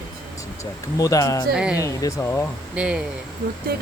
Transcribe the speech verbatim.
진짜 금모당이 네. 이래서 네. 요때가